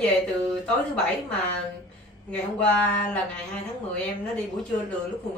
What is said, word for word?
Về từ tối thứ bảy mà ngày hôm qua là ngày hai tháng mười em nó đi buổi trưa từ lúc mười